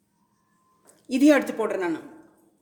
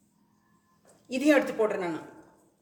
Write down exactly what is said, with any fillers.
இதையும் எடுத்து போடுறேன் நான்.